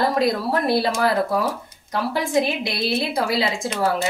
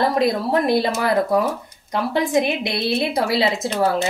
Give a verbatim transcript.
தலைமுடி ரொம்ப நீளமா இருக்கும். கம்பல்சரி டெய்லி துவையல் அரைச்சிடுவாங்க.